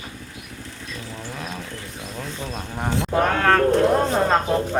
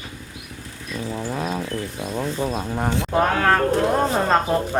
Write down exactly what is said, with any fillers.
Wow, usaha kok nggak mau. Kalau aku memang